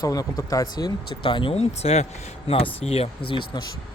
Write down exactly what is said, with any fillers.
комплектації Titanium. Це в нас є, звісно ж,